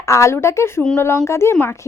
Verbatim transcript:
আলুটাকে শুকনো লঙ্কা দিয়ে মাখিয়ে